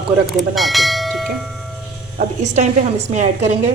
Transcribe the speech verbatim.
को रख दें बना के, ठीक है। अब इस टाइम पे हम इसमें ऐड करेंगे